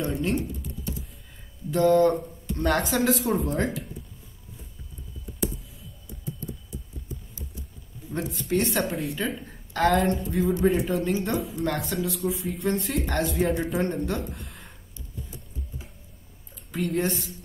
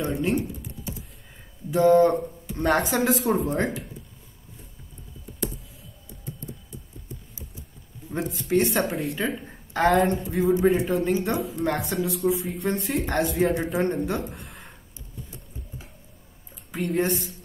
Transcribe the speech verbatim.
learning the max underscore word with space separated, and we would be returning the max underscore frequency as we had returned in the previous